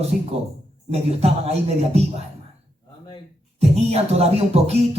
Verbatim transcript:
cinco medio estaban ahí media vivas, hermano. Amén. Tenían todavía un poquito